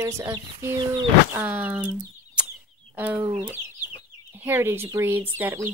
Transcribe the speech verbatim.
There's a few um, oh, heritage breeds that we